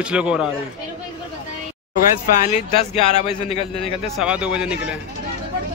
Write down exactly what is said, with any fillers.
कुछ लोग और आ रहे हैं। तो गाइस फाइनली दस ग्यारह बजे से निकलते निकलते सवा दो बजे निकले।